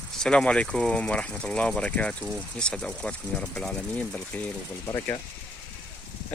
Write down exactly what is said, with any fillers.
السلام عليكم ورحمة الله وبركاته. يسعد أوقاتكم يا رب العالمين بالخير وبالبركة.